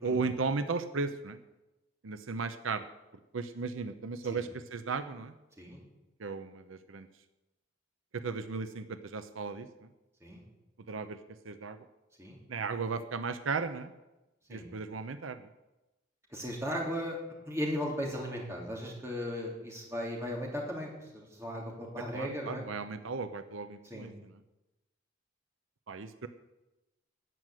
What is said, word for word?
Ou, ou então aumentar os preços, não é? Ainda ser mais caro. Porque depois, imagina, também se houver Sim, escassez de água, não é? sim, Que é uma das grandes. Que até dois mil e cinquenta já se fala disso, não é? sim, Poderá haver escassez de água. sim, A água vai ficar mais cara, não é? E as sim. coisas vão aumentar, não é? Escassez de água e a nível de bens alimentares, achas que isso vai, vai aumentar também? Se, se não há água para para Vai, a claro, rega, não claro, é? vai aumentar logo, vai ter logo Sim, influência, não é? Pá, isso